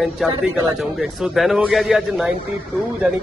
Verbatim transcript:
ਚੜ੍ਹਦੀ ਕਲਾ ਚਾਹੂੰਗੇ। ਸੋ ਦਿਨ ਹੋ ਗਿਆ ਜੀ ਅੱਜ ਬਾਨਵੇਂ ਯਾਨੀ